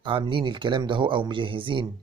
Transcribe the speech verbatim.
عاملين الكلام ده هو أو مجهزين